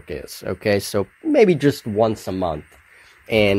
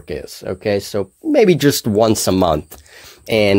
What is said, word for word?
is, okay? So maybe just once a month. And